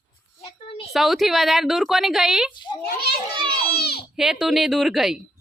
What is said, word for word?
સૌથી વધારે દૂર કોની ગઈ? હેતુની દૂર ગઈ.